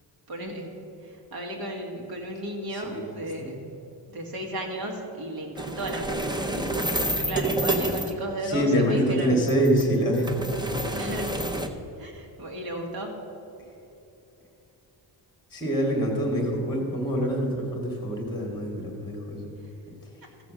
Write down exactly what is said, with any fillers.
Ponele, hablé con, con un niño Sí, sí. de, de seis años y le encantó la película. Pero claro, después hablé con chicos de Sí, mi doce y me hermanito tiene dijeron, seis y la... ¿y le gustó? Sí, a él le encantó, me dijo, "Bueno, vamos a hablar de nuestra parte favorita de Minecraft", me dijo eso.